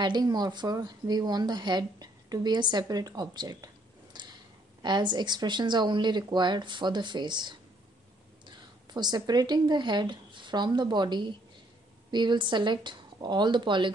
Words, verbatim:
adding morpher, we want the head to be a separate object, as expressions are only required for the face. For separating the head from the body, we will select all the polygons